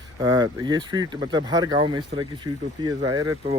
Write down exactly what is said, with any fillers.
ये स्वीट मतलब हर गांव में इस तरह की स्वीट होती है, ज़ाहिर है। तो